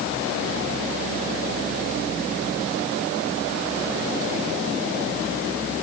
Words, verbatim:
(no speech)